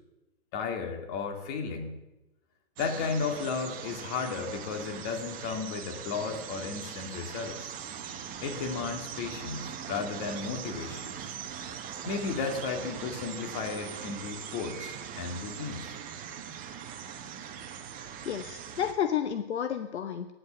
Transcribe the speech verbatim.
tired, or failing. That kind of love is harder because it doesn't come with applause or instant results. It demands patience rather than motivation. Maybe that's why people simplify it into quotes and routines. Yes, that's such an important point.